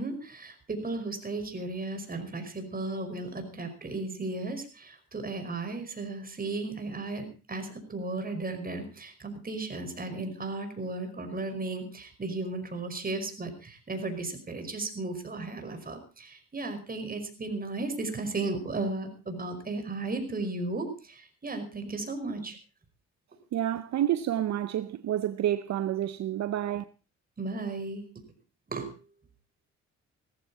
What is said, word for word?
People who stay curious and flexible will adapt the easiest to A I, so seeing A I as a tool rather than competitions. And in art, work, or learning, the human role shifts but never disappear. It just moves to a higher level. Yeah, I think it's been nice discussing uh, about A I to you. Yeah, thank you so much. Yeah, thank you so much. It was a great conversation. Bye bye. Bye.